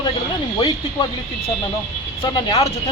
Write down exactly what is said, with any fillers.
ನಿಮ್ಗೆ ವೈಯಕ್ತಿಕವಾಗಿ ಇರ್ತೀನಿ ಸರ್. ನಾನು ಸರ್ ನಾನು ಯಾರ ಜೊತೆ